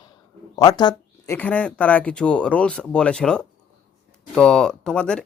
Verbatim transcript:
অর্থাৎ এখানে তারা কিছু রুলস বলেছিল, তো তোমাদের